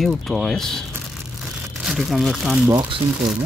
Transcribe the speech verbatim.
new toys এটাকে আমরা একটা আনবক্সিং করব